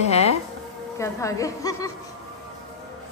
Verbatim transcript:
है क्या था आगे